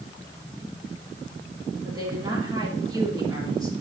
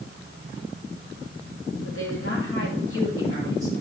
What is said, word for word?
They did not hide the beauty of the artist.